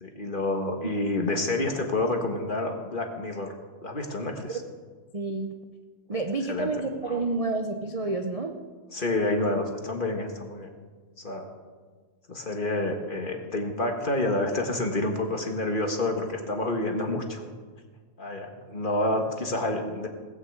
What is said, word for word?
Sí, Y, lo, y de series te puedo recomendar Black Mirror. ¿La has visto en Netflix? Sí. Ve- vi que también Excelente. sacaron nuevos episodios, ¿no? Sí, hay nuevos, están bien, están muy bien. O sea, esa serie eh, te impacta y a la vez te hace sentir un poco así nervioso de porque estamos viviendo mucho allá. No, quizás allá,